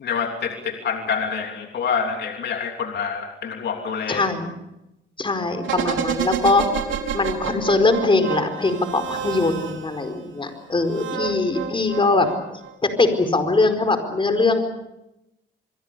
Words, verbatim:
เรียกว่าติดติดพันกันอะไรอย่างนี้เพราะว่านางเอกไม่อยากให้คนมาเป็นห่วงดูแลใช่ใช่ประมาณนั้นแล้วก็มันคอนเซิร์นเรื่องเพลงแหละเพลงประกอบภาพยนตร์อะไรอย่างเงี้ยเออพี่พี่ก็แบบจะติดอยู่สองเรื่องถ้าแบบเนื้อเรื่อง